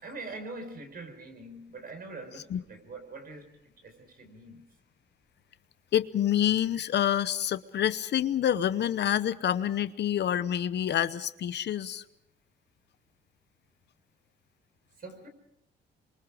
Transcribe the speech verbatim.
I mean, I know its literal meaning, but I never understood like what what is it essentially means. It means uh, suppressing the women as a community or maybe as a species. Suppress.